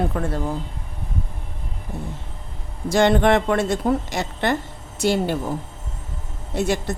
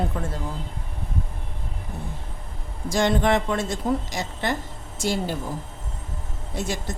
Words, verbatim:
করে দেব। জয়েন করার পরে দেখুন একটা চেন নেব, এই যে একটা